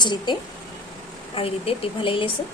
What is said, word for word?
રીતે આવી રીતે ટીપા લઈ લેશું।